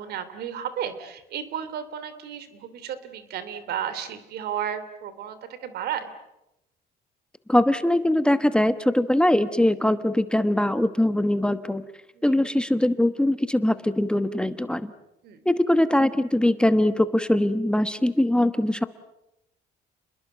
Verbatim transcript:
মনে আগ্রহী হবে? এই পরিকল্পনা কি ভবিষ্যতে বিজ্ঞানী বা শিল্পী হওয়ার প্রবণতাটাকে বাড়ায়? গবেষণায় কিন্তু দেখা যায় ছোটবেলায় এই যে কল্পবিজ্ঞান বা উদ্ভাবনী গল্প এগুলো শিশুদের নতুন কিছু ভাবতে কিন্তু অনুপ্রাণিত করে। হুম। এতে করে তারা কিন্তু বিজ্ঞানী, প্রকৌশলী বা শিল্পী হওয়ার কিন্তু